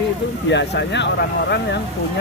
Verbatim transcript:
Itu biasanya orang-orang yang punya